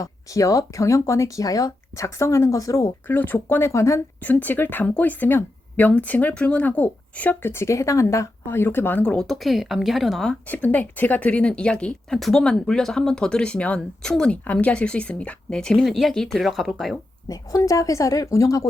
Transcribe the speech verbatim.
기업 경영권에 기하여 작성하는 것으로 근로 조건에 관한 준칙을 담고 있으면 명칭을 불문하고 취업규칙에 해당한다. 아, 이렇게 많은 걸 어떻게 암기하려나 싶은데 제가 드리는 이야기 한 두 번만 물려서 한 번 더 들으시면 충분히 암기하실 수 있습니다. 네, 재밌는 이야기 들으러 가볼까요? 네, 혼자 회사를 운영하고